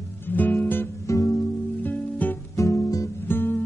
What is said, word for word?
(no speech)